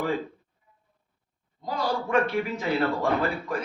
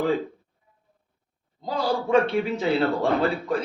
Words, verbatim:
मलाई अरू कुरा केही पनि चाहिएन भगवान। मैले